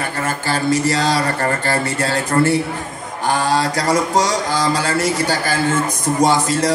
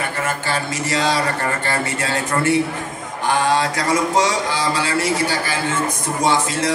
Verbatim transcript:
Rakan-rakan media, rakan-rakan media elektronik, uh, jangan lupa uh, malam ni kita akan sebuah filem